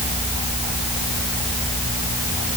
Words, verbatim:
(no speech)